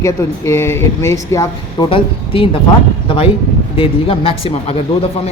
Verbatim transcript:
ठीक है। तो इट मीन्स कि आप टोटल तीन दफ़ा दवाई दे दीजिएगा मैक्सिमम। अगर दो दफ़ा में